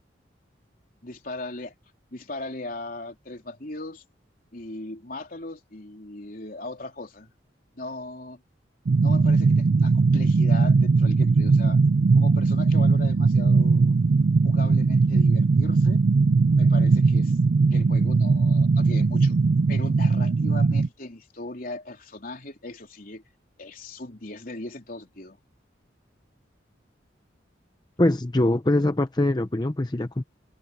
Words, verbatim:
dispárale, dispárale a tres bandidos y mátalos y eh, a otra cosa. No, no me parece que tenga una complejidad dentro del gameplay. O sea, como persona que valora demasiado jugablemente divertirse, me parece que, es, que el juego no, no tiene mucho. Pero narrativamente, en historia, de personajes, eso sí, es un diez de diez en todo sentido. Pues yo, pues esa parte de la opinión, pues sí la comparto.